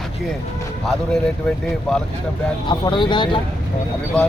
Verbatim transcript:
ఆదరైనటువంటి Balakrishna fans అభిమానులు